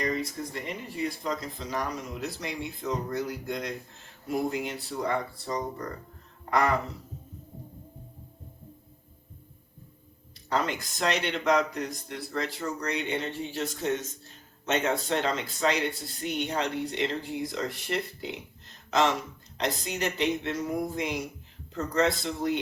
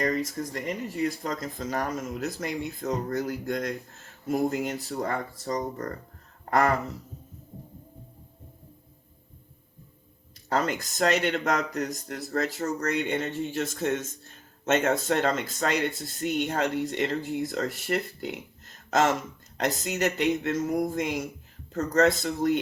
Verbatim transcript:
Aries, because the energy is fucking phenomenal. This made me feel really good moving into October. Um, I'm excited about this, this retrograde energy just because, like I said, I'm excited to see how these energies are shifting. Um, I see that they've been moving progressively